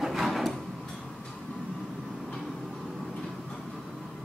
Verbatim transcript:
(no speech)